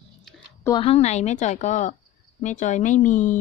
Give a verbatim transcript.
ตัวข้างในแม่จอยก็แม่จอยไม่มี